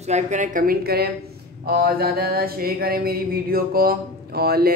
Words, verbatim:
subscribe करें, comment करें और ज़्यादा ज़्यादा शेयर करें मेरी वीडियो को और